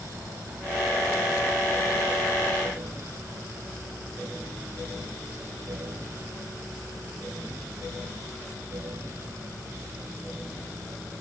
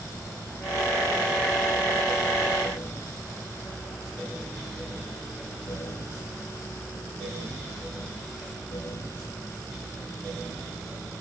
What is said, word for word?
(no speech)